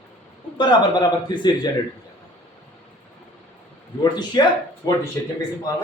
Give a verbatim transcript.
बराबर बराबर फिर से रिजनरेट हो जाता है। जोड़ दिशिया जोड़ दिशिया के पैसे